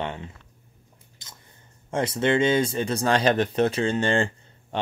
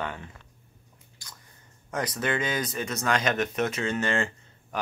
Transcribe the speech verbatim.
on. Alright, so there it is. It does not have the filter in there.